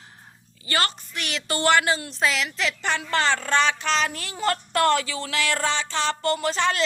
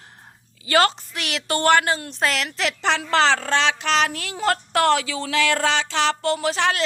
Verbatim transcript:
ยกสี่ตัว หนึ่งแสนเจ็ดพัน บาทราคานี้งดต่ออยู่ในราคาโปรโมชั่น